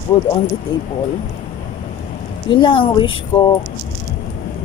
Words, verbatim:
Food on the table. Yun lang ang wish ko.